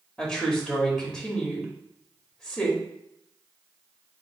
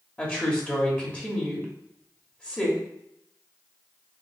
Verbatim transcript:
A True Story Continued, C.